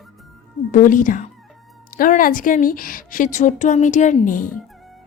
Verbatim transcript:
বলি না, কারণ আজকে আমি সে ছোট্ট আমিটি আর নেই।